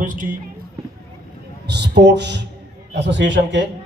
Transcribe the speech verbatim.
sports association के